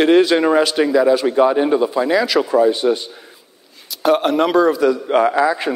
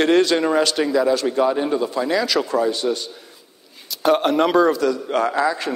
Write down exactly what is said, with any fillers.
It is interesting that as we got into the financial crisis, uh, a number of the uh, actions